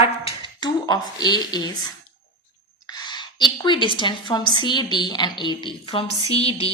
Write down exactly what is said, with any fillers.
Part two of A is equidistant from C D and A D. From C D